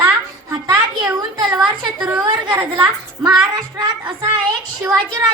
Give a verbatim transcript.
हातात घेऊन तलवार शत्रूवर गरजला. महाराष्ट्रात असा एक शिवाजी